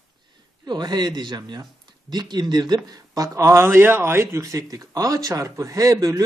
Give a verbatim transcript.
O H diyeceğim ya. Dik indirdim. Bak A'ya ait yükseklik. A çarpı H bölü